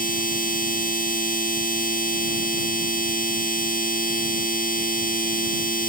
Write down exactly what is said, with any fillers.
(no speech)